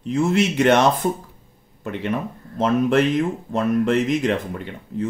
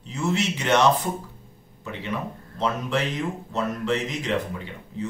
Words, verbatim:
U V graph പഠിക്കണം, one by you one by V ഗ്രാഫും പഠിക്കണം. U